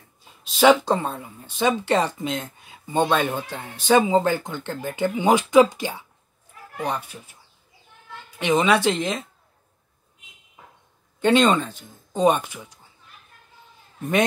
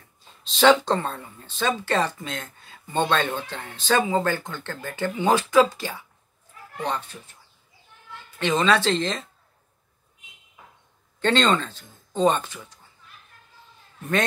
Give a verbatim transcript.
सबको मालूम है, सबके हाथ में मोबाइल होता है, सब मोबाइल खोल के बैठे, मोस्ट ऑफ क्या वो आप सोचो। ये होना चाहिए कि नहीं होना चाहिए वो आप सोचो। मैं